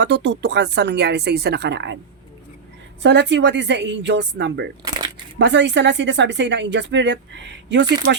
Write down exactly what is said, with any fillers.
matututo ka sa nangyari sa iyo sa nakaraan. So let's see what is the angel's number. Basta isa lang sinasabi sa iyo ng angel spirit, yung sitwasyon